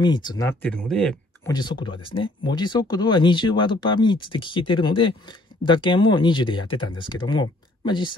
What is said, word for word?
ミニッツになっているので、文字速度はですね、文字速度はにじゅうワードパーミニッツで聞けてるので、打鍵もにじゅうでやってたんですけども、まあ実